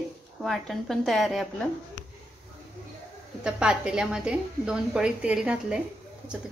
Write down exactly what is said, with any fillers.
वाटण पण तयार आहे आपलं. इथं पातेल्यामध्ये दोन पळी तेल घातलंय. त्याच्यात